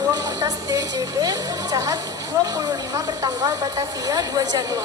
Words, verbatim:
Atas D J B Jahat dua puluh lima bertanggal Batavia dua Januari.